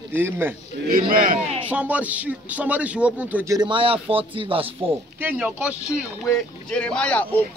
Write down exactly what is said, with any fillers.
Amen. Amen. Somebody should, somebody should open to Jeremiah forty verse four. Jeremiah